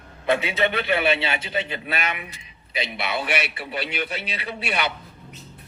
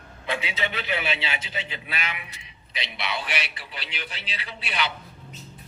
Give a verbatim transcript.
Và tin cho biết rằng là nhà chức trách Việt Nam cảnh báo gay cũng có nhiều thanh niên không đi học